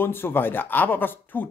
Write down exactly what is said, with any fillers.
und so weiter. Aber was tut